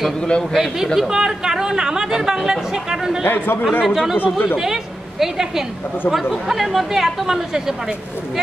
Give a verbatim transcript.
বৃদ্ধি পাওয়ার কারণ আমাদের বাংলাদেশের কারণ হলো আমরা জনবহুল দেশ। এই দেখেন অল্পক্ষণের মধ্যে এত মানুষ এসে পড়ে।